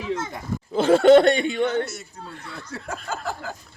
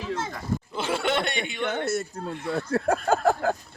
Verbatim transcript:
एउटा एक चिनो